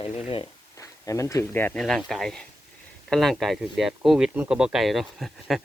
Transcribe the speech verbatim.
เรื่อยๆให้มันถึกแดดในร่างกายถ้าร่างกายถึกแดดโควิดมันก็บ่ไกลเนาะ